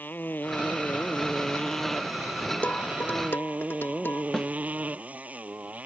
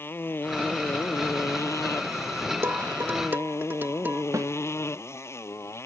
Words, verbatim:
(no speech)